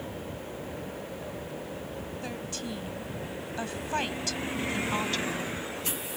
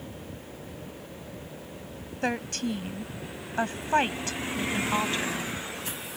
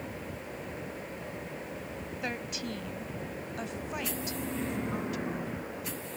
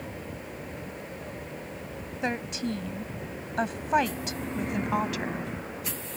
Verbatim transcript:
thirteen. A fight with an altar.